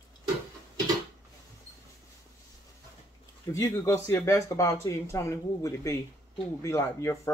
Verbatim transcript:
If you could go see a basketball team, tell me who would it be? Who would be like your first?